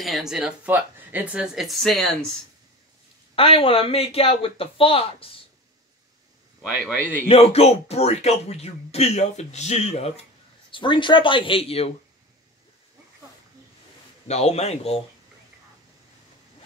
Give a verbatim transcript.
hands in a foot. It says it's Sans. I want to make out with the fox. Why? Why are they? No, go break up with your B F and G F. Springtrap, I hate you. No, Mangle.